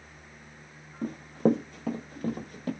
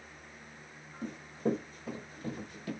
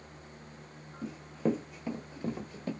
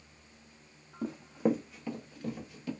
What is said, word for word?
(no speech)